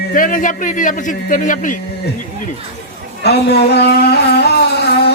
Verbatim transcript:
Tiene ya pri, ya pri, tiene ya pri. Amoa.